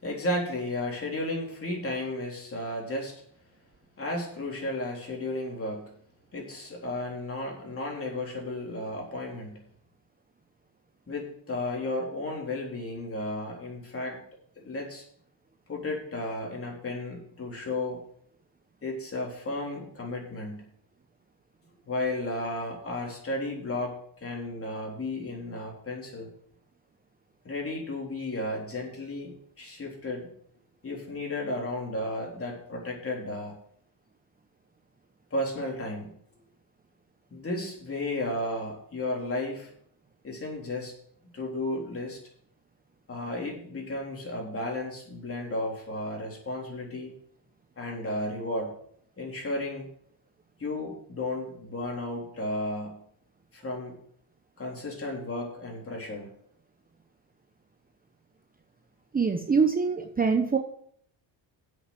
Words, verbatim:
Exactly, uh, scheduling free time is uh, just as crucial as scheduling work. It's a non non negotiable uh, appointment with uh, your own well being. Uh, in fact, let's put it uh, in a pen to show it's a firm commitment. While uh, our study block can uh, be in uh, pencil, ready to be uh, gently shifted if needed around uh, that protected uh, personal time. This way, uh, your life isn't just to-do list. Uh, it becomes a balanced blend of uh, responsibility and uh, reward, ensuring you don't burn out uh, from consistent work and pressure. Yes, using pen for